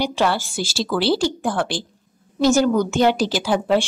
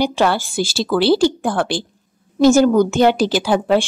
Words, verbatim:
ত্রাস সৃষ্টি করেই টিকতে হবে। নিজের বুদ্ধি আর টিকে থাকবার